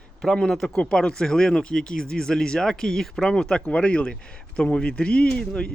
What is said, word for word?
Прямо на таку пару цеглинок, якісь дві залізяки, їх прямо так варили в тому відрі. Ну,